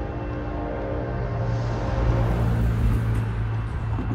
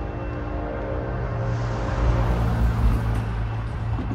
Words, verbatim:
(no speech)